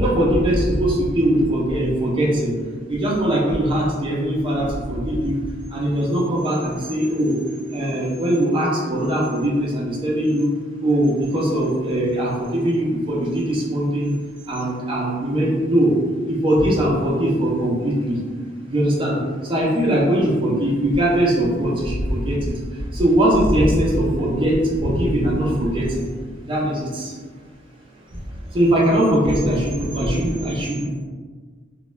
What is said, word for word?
Not forgiveness is supposed to deal with forget, forgetting. It's just more like when you ask the Heavenly Father to forgive you, and He does not come back and say, oh, uh, when you ask for another forgiveness and He's telling you, oh, because of uh, I've forgiven you before you did this one thing, and uh, you went, no, He forgives and forgives for completely. You understand? So I feel like when you forgive, regardless of what, you should forget it. So what is the essence of forget, forgiving and not forgetting? That is it. So if I cannot forget it, I should, I should, I should